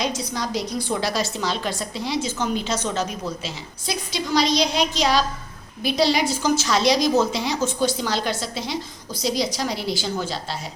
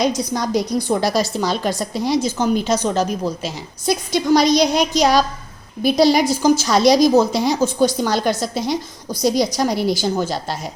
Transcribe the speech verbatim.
जिसमें आप baking soda का इस्तेमाल कर सकते हैं, जिसको हम मीठा सोडा भी बोलते हैं। सिक्स टिप हमारी ये है कि आप बीटल नट, जिसको हम छालिया भी बोलते हैं, उसको इस्तेमाल कर सकते हैं, उससे भी अच्छा मैरिनेशन हो जाता है।